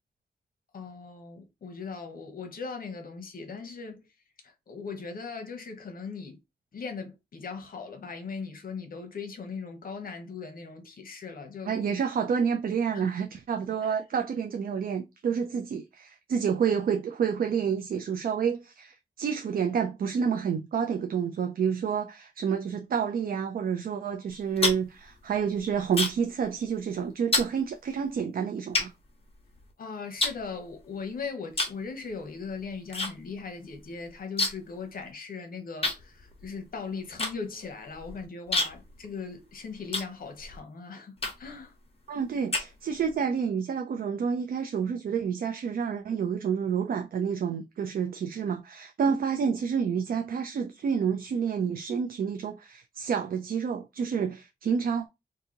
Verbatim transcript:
哦，我知道，我我知道那个东西，但是我觉得就是可能你练的比较好了吧，因为你说你都追求那种高难度的那种体式了，啊，就也是好多年不练了，差不多到这边就没有练，都是自己自己会会会会练一些，就稍微基础点，但不是那么很高的一个动作，比如说什么就是倒立啊，或者说就是还有就是横劈、侧劈，就这种，就就很非常简单的一种嘛。啊，是的，我我因为我我认识有一个练瑜伽很厉害的姐姐，她就是给我展示那个就是倒立噌就起来了，我感觉哇，这个身体力量好强啊。嗯，对，其实，在练瑜伽的过程中，一开始我是觉得瑜伽是让人有一种就是柔软的那种就是体质嘛，但我发现其实瑜伽它是最能训练你身体那种小的肌肉，就是平常。